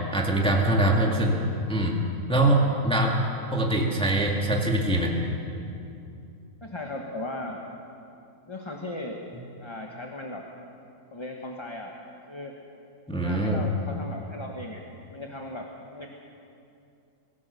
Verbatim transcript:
อาจจะมีการพัฒนาเพิ่มขึ้นอืมแล้วดาวปกติใช้ ChatGPT ไหมก็ใช่ครับแต่ว่าด้วยความที่อ่าแชทมันแบบผมเรียนคอมไซอ่ะคือถ้าให้เราเขาทำแบบให้เราเองเนี่ยมันจะทำแบบ